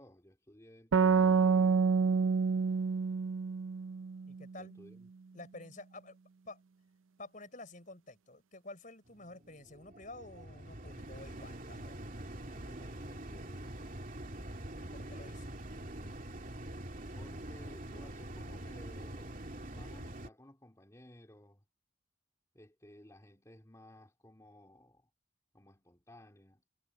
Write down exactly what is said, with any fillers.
No, yo estudié. ¿Y qué tal la experiencia? Para pa, pa ponértela así en contexto, ¿cuál fue tu mejor experiencia? ¿Uno privado o uno público? Igual. ¿Por qué lo hice? Porque tú haces como que vas a estar con los compañeros, este, la gente es más como, como espontánea.